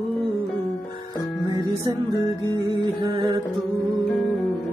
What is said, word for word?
मेरी जिंदगी है तू।